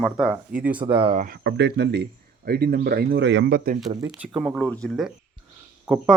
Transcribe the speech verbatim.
ಮಾಡ್ತಾ ಈ ದಿವಸದ ಅಪ್ಡೇಟ್ನಲ್ಲಿ ಐ ಡಿ ನಂಬರ್ ಐನೂರ ಎಂಬತ್ತೆಂಟರಲ್ಲಿ ಚಿಕ್ಕಮಗಳೂರು ಜಿಲ್ಲೆ ಕೊಪ್ಪ